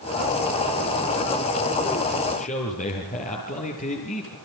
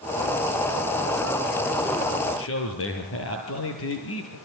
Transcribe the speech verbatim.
Shows they have had plenty to eat.